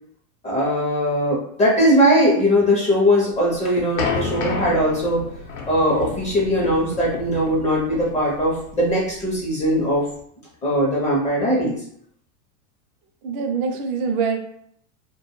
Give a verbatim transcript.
Uh, that is why, you know, the show was also, you know, the show had also uh, officially announced that Nina would not be the part of the next two season of uh, the Vampire Diaries. The next season where?